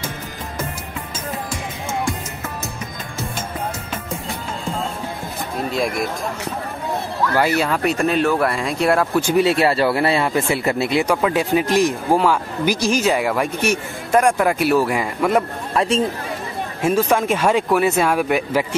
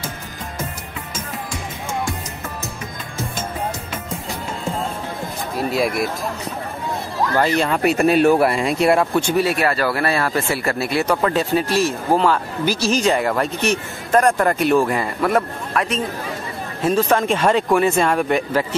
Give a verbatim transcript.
India gate. भाई यहाँ पे इतने लोग आए हैं कि अगर आप कुछ भी लेके आ जाओगे ना यहाँ पे सेल करने के लिए तो आपको डेफिनेटली वो बिक ही जाएगा भाई, क्योंकि तरह तरह के लोग हैं। मतलब आई थिंक हिंदुस्तान के हर एक कोने से यहाँ पे व्यक्ति